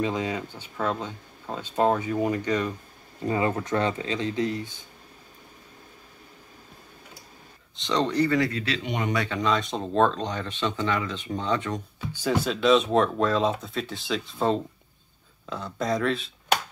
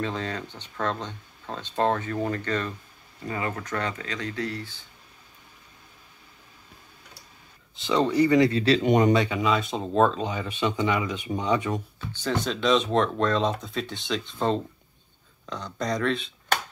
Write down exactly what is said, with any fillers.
milliamps. That's probably probably as far as you want to go, not overdrive the L E Ds. So even if you didn't want to make a nice little work light or something out of this module, since it does work well off the fifty-six volt uh, batteries,